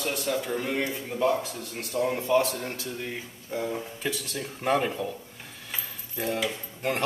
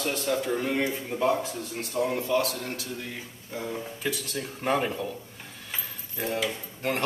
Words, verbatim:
Process after removing it from the box is installing the faucet into the uh, kitchen sink mounting hole. Uh, one